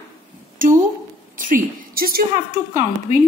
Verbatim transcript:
two, three. Just you have to count. When